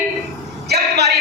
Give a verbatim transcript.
जब तुम्हारी